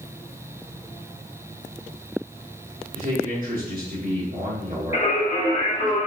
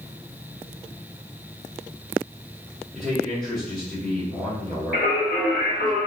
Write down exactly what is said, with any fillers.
You take interest just to be on the alert.